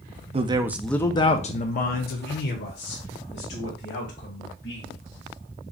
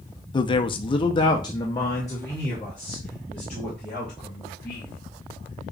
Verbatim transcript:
though there was little doubt in the minds of any of us as to what the outcome would be.